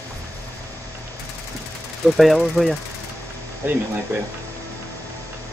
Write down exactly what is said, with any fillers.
Voy para allá, voy para allá. Ahí me snipea.